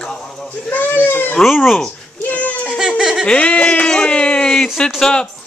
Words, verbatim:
Ruru! Yay! Hey, sits up!